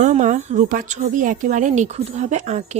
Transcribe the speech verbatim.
মা রূপার ছবি একেবারে নিখুঁতভাবে আঁকে।